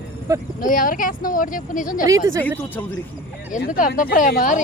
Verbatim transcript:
నువ్వు ఎవరికి వేస్తున్నావు ఓటు చెప్పు, నిజం చెప్పు. రీతు చౌదరికి. ఎందుకు అంత ప్రేమ?